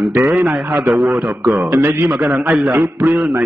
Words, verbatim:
Then I heard the word of God. April